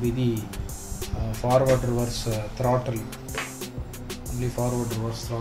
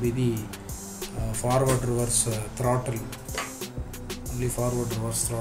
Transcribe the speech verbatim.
with the uh, forward reverse uh, throttle, only forward reverse throttle.